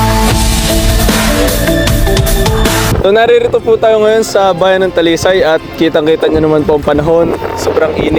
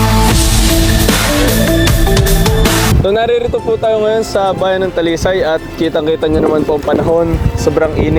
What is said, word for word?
So naririto po tayo ngayon sa bayan ng Talisay at kitang-kita nyo naman po ang panahon. Sobrang init.